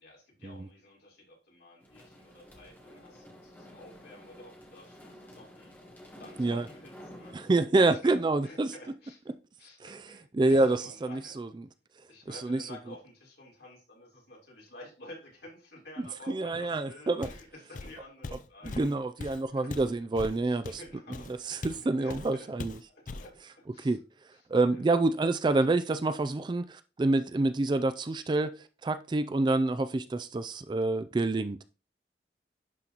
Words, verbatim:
Ja, es gibt ja auch einen Mhm. riesen Unterschied, ob du mal 'n Bierchen oder drei trinkst zum Aufwärmen oder ob du da zocken dann Ja. zocken willst, ne? Ja, genau, das Ja, ja, das Also, ist dann man nicht kann so 'n ich ist so meine, wenn du nicht so nackt gut. aufm Tisch rumtanzt, dann ist es natürlich leicht, Leute kennenzulernen, aber ob Ja, man das ja, will, aber ist dann die andere ob Frage. genau, ob die einen noch mal wiedersehen wollen. Ja, ja, das Genau. das ist dann eher unwahrscheinlich. Okay. Ähm, ja gut, alles klar, dann werde ich das mal versuchen mit mit dieser Dazustell-Taktik und dann hoffe ich, dass das, äh, gelingt.